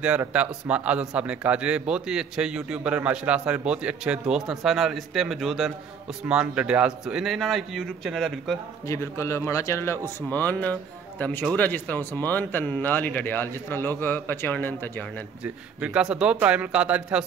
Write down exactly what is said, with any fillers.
रट्टा उस्मान आजम साहब ने कहा जो बहुत ही अच्छे यूट्यूबर माशाल्लाह सारे बहुत ही अच्छे दोस्त हैं सारे इस टाइम मौजूद हैं उस्मान डडियाल इन्होंने एक यूट्यूब चैनल है बिल्कुल जी बिल्कुल बड़ा चैनल है उस्मान तो मशहूर है जिस तरह उस्मान तो नाल ही डडियाल जिस तरह लोग पहचान तो जानन जी बिल्कुल दो प्राइमल का